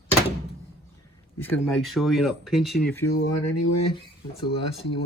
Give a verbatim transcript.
Just gonna make sure you're not pinching your fuel line anywhere. That's the last thing you want.